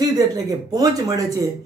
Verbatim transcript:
એટલે કે પહોંચ મળે છે